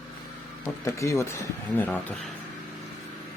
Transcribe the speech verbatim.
От такий от генератор.